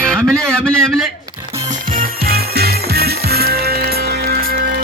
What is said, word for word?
हामीले हामीले हामीले